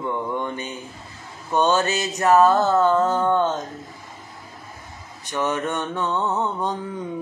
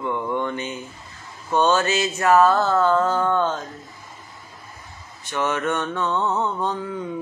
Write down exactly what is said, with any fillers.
বনে করে যার চরণ বন্দনা।